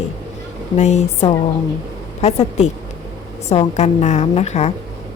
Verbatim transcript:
ในซองพลาสติกซองกันน้ำนะคะ